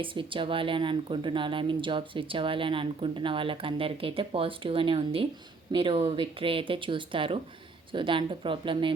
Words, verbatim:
Switch అవ్వాలి అని అనుకుంటున్న వాళ్ళు, ఐ మీన్ జాబ్ స్విచ్ అవ్వాలి అని అనుకుంటున్న వాళ్ళకి అందరికీ అయితే పాజిటివ్గానే ఉంది. మీరు విక్టరీ అయితే చూస్తారు. సో దాంట్లో ప్రాబ్లం ఏం